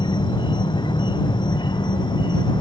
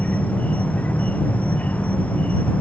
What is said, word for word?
(no speech)